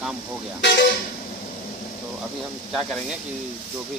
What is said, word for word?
काम हो गया। तो अभी हम क्या करेंगे कि जो भी